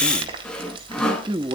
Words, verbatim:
Hmm.